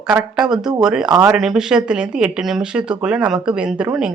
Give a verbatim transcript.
கரெக்டாக வந்து ஒரு ஆறு நிமிஷத்துலேருந்து எட்டு நிமிஷத்துக்குள்ளே நமக்கு வெந்துடும். நீங்கள்